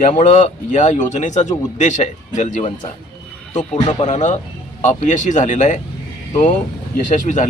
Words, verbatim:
त्यामुळं या योजनेचा जो उद्देश आहे जलजीवनचा तो पूर्णपणानं अपयशी झालेला आहे, तो यशस्वी झाला